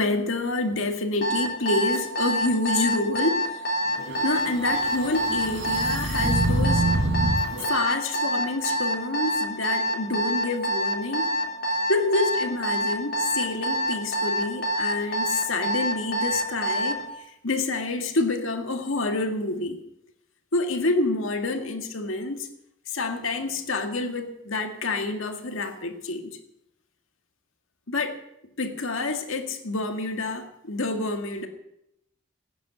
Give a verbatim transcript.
Weather definitely plays a huge role. No, and that whole area has those fast forming storms that don't give warning. Now just imagine sailing peacefully and suddenly the sky decides to become a horror movie. So even modern instruments sometimes struggle with that kind of rapid change. But because it's Bermuda, the Bermuda